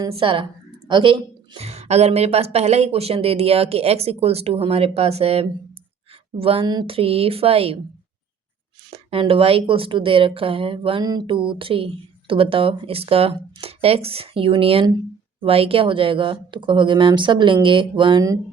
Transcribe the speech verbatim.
Answer. Okay, अगर मेरे पास पहला ही क्वेश्चन दे दिया कि x इक्वल्स टू हमारे पास है one three five and y equals to दे रखा है वन टू थ्री, तो बताओ इसका x यूनियन y क्या हो जाएगा? तो कहोगे मैम सब लेंगे वन